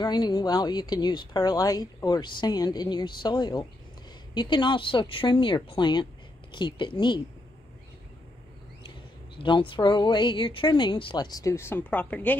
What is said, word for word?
Draining well, you can use perlite or sand in your soil. You can also trim your plant to keep it neat. So don't throw away your trimmings. Let's do some propagation.